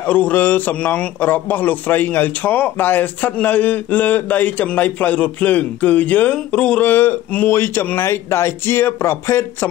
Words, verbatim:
รูเรือสำนองรอบบ่หลุกไฟไงช้อได้ทัดในเลือได้จำในพลายรถเพลิงคือยืงรูเรือมวยจำในได้เจียประเภท